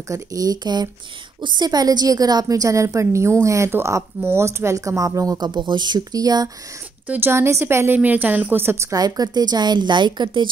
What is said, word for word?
कर एक है। उससे पहले जी अगर आप मेरे चैनल पर न्यू हैं तो आप मोस्ट वेलकम, आप लोगों का बहुत शुक्रिया। तो जाने से पहले मेरे चैनल को सब्सक्राइब करते जाएं, लाइक करते